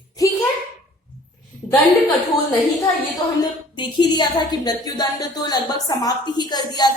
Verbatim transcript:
ठीक है, दंड कठोर नहीं था, ये तो हमने देख ही लिया था कि मृत्युदंड तो लगभग समाप्ति ही कर दिया था।